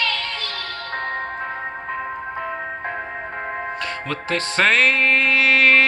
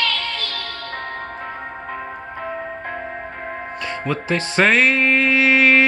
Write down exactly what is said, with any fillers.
What they say